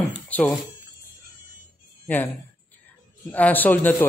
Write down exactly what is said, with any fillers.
So, yan. Uh, sold na to.